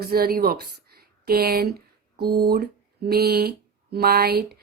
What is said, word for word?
auxiliary verbs can, could, may, might,